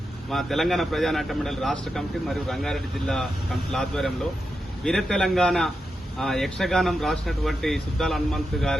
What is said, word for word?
మా తెలంగాణ ప్రజానాట్య మండలి రాష్ట్ర కమిటీ మరియు రంగారెడ్డి జిల్లా కమిటీల ఆధ్వర్యంలో వీర తెలంగాణ యక్షగానం రాసినటువంటి సుద్దాల హనుమంతు గారి